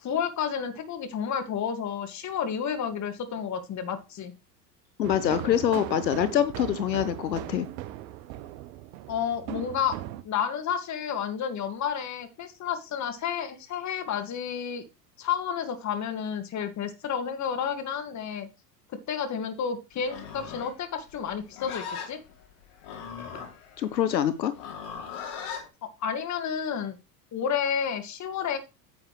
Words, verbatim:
구월까지는 태국이 정말 더워서 시월 이후에 가기로 했었던 것 같은데 맞지? 어, 맞아. 그래서 맞아. 날짜부터도 정해야 될 것 같아. 어, 뭔가 나는 사실 완전 연말에 크리스마스나 새, 새해 맞이 차원에서 가면은 제일 베스트라고 생각을 하긴 하는데 그때가 되면 또 비행기 값이나 호텔 값이 좀 많이 비싸져 있겠지? 좀 그러지 않을까? 어, 아니면은 올해 시월에